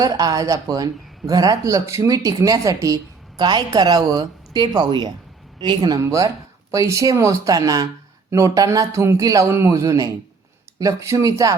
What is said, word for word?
तर आज आपण घरात लक्ष्मी टिकण्यासाठी काय करावं ते पाहूया. एक नंबर, पैसे मोजताना नोटांना थुंकी लावून मोजू नये. लक्ष्मीचा